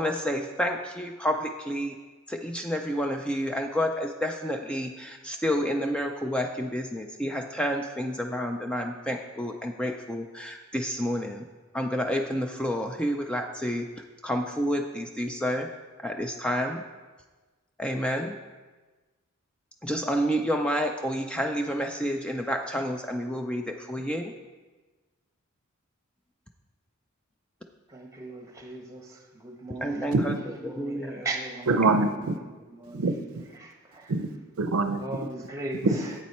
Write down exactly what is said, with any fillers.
I want to say thank you publicly to each and every one of you, and God is definitely still in the miracle working business. He has turned things around, and I'm thankful and grateful this morning. I'm going to open the floor. Who would like to come forward? Please do so at this time. Amen. Just unmute your mic, or you can leave a message in the back channels and we will read it for you. Thank you, Lord Jesus. Good morning. Thank God. Good morning. Good morning. Good morning. God is great.